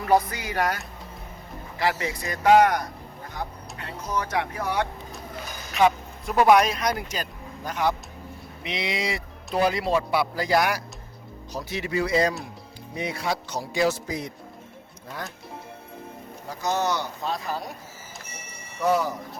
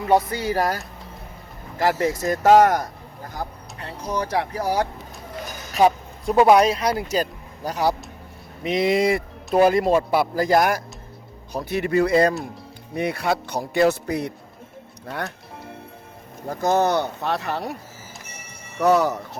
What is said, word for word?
ลอสซี่นะการเบรกเซต้านะครับแผงคอจากพี่ออสขับซูเปอร์ไบค์ห้าหนึ่งเจ็ดนะครับมีตัวรีโมทปรับระยะของ ที ดับเบิลยู เอ็ม มีคัทของ Gale Speed นะแล้วก็ฝาถังก็